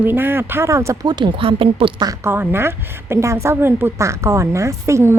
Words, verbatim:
วินาศถ้าเราจะพูดถึงความเป็นปุตตะก่อนนะเป็นดาวเจ้าเรือนปุตตะก่อนนะสิ่ง